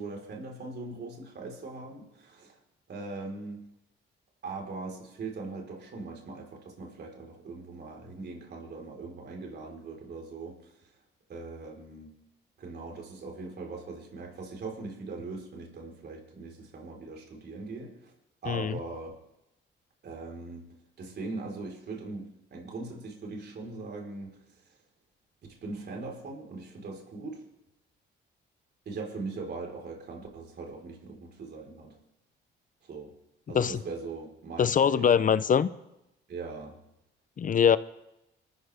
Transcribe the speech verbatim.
ein Fan davon, so einen großen Kreis zu haben. Ähm, aber es fehlt dann halt doch schon manchmal einfach, dass man vielleicht einfach irgendwo mal hingehen kann oder mal irgendwo eingeladen wird oder so. Ähm, genau, das ist auf jeden Fall was, was ich merke, was sich hoffentlich wieder löst, wenn ich dann vielleicht nächstes Jahr mal wieder studieren gehe. Mhm. Aber ähm, deswegen, also ich würde, grundsätzlich würde ich schon sagen, ich bin Fan davon und ich finde das gut. Ich habe für mich aber halt auch erkannt, dass es halt auch nicht nur gute Seiten hat. So, also das Das, wäre so das mein Zuhause bleiben, Take. meinst du? Ja, Ja.